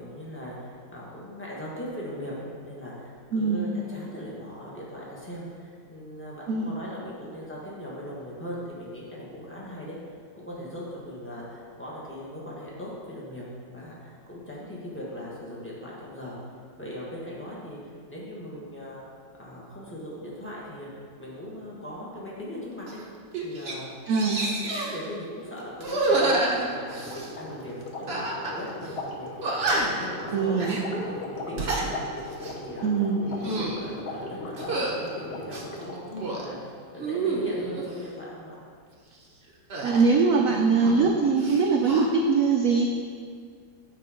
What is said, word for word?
kiểu như là, à, cũng ngại giao tiếp với đồng nghiệp ấy, nên là cứ nhàm Ừm. chán thì lại mở điện thoại ra xem. Ừm, ờ, bạn cũng có nói Ừm. là mình cũng nên giao tiếp nhiều với đồng nghiệp hơn, thì mình nghĩ cái này cũng khá là hay đấy, cũng có thể giúp cho mình là có được cái mối quan hệ tốt với đồng nghiệp và cũng tránh đi cái việc là sử dụng điện thoại trong giờ. Vậy, ờ, bên cạnh đó thì nếu như mà mình, ờ, ờ, không sử dụng điện thoại thì, ờ, mình cũng, ơ, có cái máy tính ở trước mặt ấy, thì, ờ, À. nhiều khi mình cũng sợ là cái vấn đề là, à, mình đang làm việc xong rồi mình lại lướt điện thoại này, thì nếu mà không có Ừm. cái cái cái máy tính ở bên cạnh ấy, thì, ờ, Ừm. cái việc mà, ờ, lướt điện thoại nó có khi là nó sẽ không có, ờ, dễ bị nghiện giống như cái điện thoại không bạn? À, nếu như mà bạn, ờ, lướt thì không biết là với mục đích, ơ, gì?